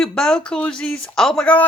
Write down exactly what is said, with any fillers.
Bow cozies. Oh my god.